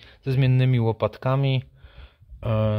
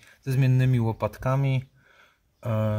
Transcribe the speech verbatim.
ze zmiennymi łopatkami.